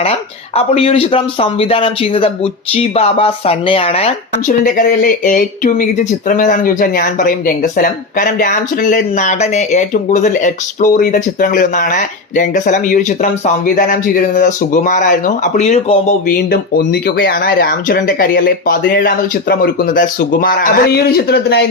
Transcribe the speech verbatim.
അപ്പോൾ ഈ ഒരു ചിത്രം സംവിധാനം ചെയ്യുന്നത് ബുച്ചി ബാബ തന്നെയാണ്. രാംചരന്റെ കരയിലെ ഏറ്റവും മികച്ച ചിത്രം ഏതാണെന്ന് ചോദിച്ചാൽ ഞാൻ പറയും രംഗസ്ഥലം. കാരണം രാംചരനിലെ നടനെ ഏറ്റവും കൂടുതൽ എക്സ്പ്ലോർ ചെയ്ത ചിത്രങ്ങളിൽ ഒന്നാണ് രംഗസ്ഥലം. ഈ ഒരു ചിത്രം സംവിധാനം ചെയ്തിരുന്നത് സുകുമാർ ആയിരുന്നു. അപ്പോൾ ഈ ഒരു കോംബോ വീണ്ടും ഒന്നിക്കുകയാണ്. രാംചരന്റെ കരിയറിലെ പതിനേഴാമത് ചിത്രം ഒരുക്കുന്നത് സുകുമാറാണ്. അപ്പോൾ ഈ ഒരു ചിത്രത്തിനായി